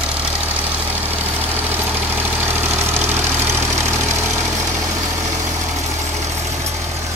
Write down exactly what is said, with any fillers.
(no speech)